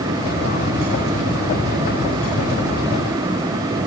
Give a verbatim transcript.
(no speech)